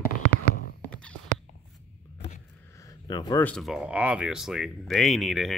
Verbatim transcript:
Now, first of all, obviously, they need a